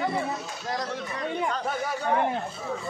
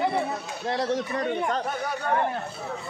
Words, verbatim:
Salah.